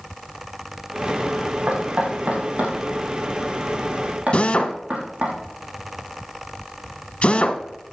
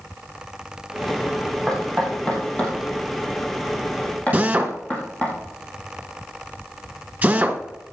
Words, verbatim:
(no speech)